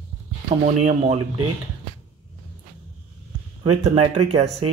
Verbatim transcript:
ammonium molybdate with nitric acid